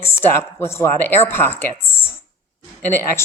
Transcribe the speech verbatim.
mixed up with a lot of air pockets, and it actually